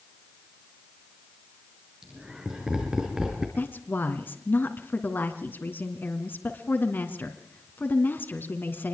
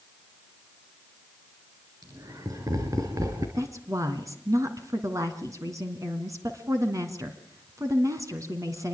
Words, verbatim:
That's wise, not for the lackeys, resumed Aramis, but for the master. For the masters, we may say.